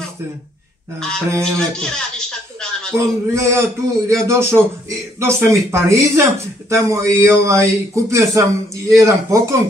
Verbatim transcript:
Pre šta ti radiš tako rano? Ja, ja tu, ja došao, došao sam iz Pariza, tamo i ovaj, kupio sam jedan poklon